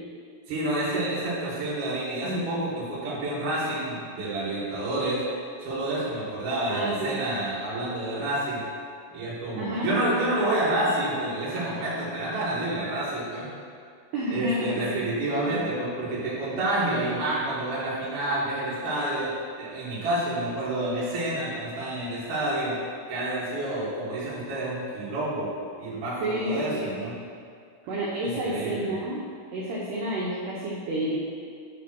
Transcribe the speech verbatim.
Sí, no, ese, esa actuación de David, y hace poco que fue campeón Racing de la Libertadores, solo de eso me acordaba, de la Ah, sí. escena hablando de Racing, y es como, yo Ajá. no, yo no le voy a Racing, pero en ese momento te dan ganas de irle a Racing, pues. Este, definitivamente, pues porque te contagia y más cuando ves la final, ves el estadio. En mi caso, yo me acuerdo de la escena cuando estaban en el estadio, que ha de haber sido, como dicen ustedes, un quilombo, y más por todo eso, Sí. ¿no? Bueno, esa Increíble. escena, esa escena es casi histérica.